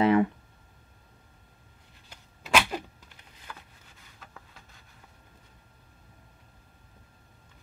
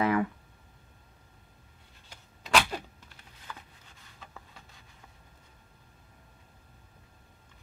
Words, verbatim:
down.